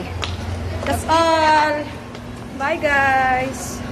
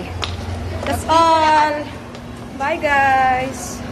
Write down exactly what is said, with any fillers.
That's all. Bye guys.